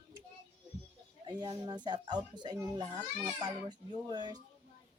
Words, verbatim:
Ayan, shout out po sa inyong lahat, mga followers, viewers.